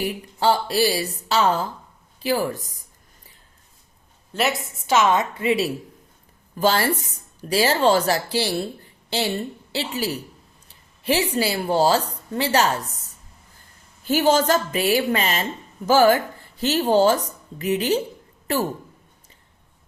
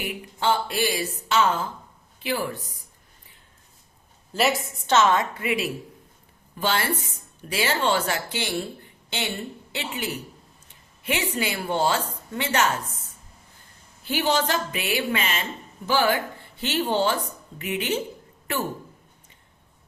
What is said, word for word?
uh, is are cures. Let's start reading. Once there was a king in Italy. His name was Midas. He was a brave man, but he was greedy too.